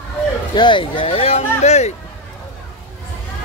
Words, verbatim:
Jai Jai Ambe.